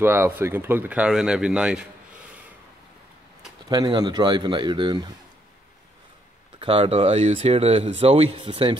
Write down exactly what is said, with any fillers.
well, so you can plug the car in every night. Depending on the driving that you're doing. The car that I use here, the Zoe, is the same